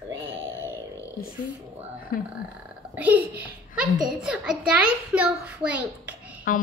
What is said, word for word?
Very you see? What is a dino Frank?